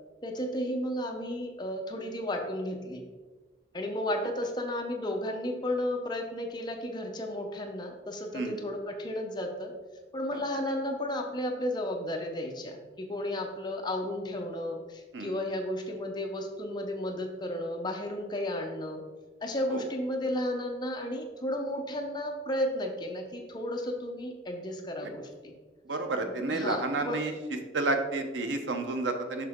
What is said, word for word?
त्याच्यातही मग आम्ही अ, थोडी ती वाटून घेतली आणि मग वाटत असताना आम्ही दोघांनी पण अ, प्रयत्न केला, की घरच्या मोठ्यांना तसं तर ते हं. थोडं कठीणच जातं. पण मग लहानांना पण आपल्या-आपल्या जबाबदाऱ्या द्यायच्या, की कोणी आपलं आवरून ठेवणं हं. किंवा ह्या गोष्टीमध्ये वस्तूंमध्ये मदत करणं, बाहेरून काही आणणं. अशा हो. गोष्टींमध्ये लहानांना आणि थोडं मोठ्यांना प्रयत्न केला, की थोडंसं तुम्ही ॲडजस्ट करा नाही, गोष्टी. बरोबर आहे. त्यांनाही हां, मग लहानांनाही शिस्त लागते, तेही समजून जातात आणि